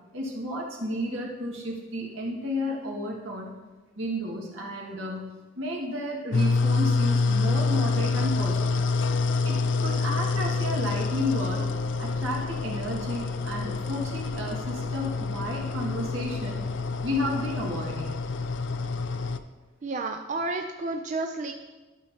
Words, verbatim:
is what's needed to shift the entire overtone windows and um, make their reform seems more moderate and positive. It could act as a lightning rod, attracting energy and forcing a system-wide conversation we have been avoiding. Yeah, or it could just leak